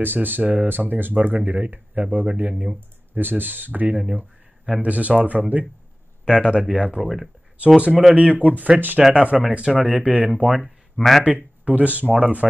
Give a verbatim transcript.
This is uh, something is burgundy, right? Yeah, burgundy and new. This is green and new. And this is all from the data that we have provided. So similarly, you could fetch data from an external A P I endpoint, map it to this model file.